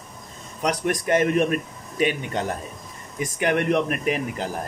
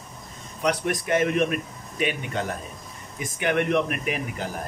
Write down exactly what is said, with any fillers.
first question का value आपने ten निकाला है, इसका वैल्यू आपने टेन निकाला है,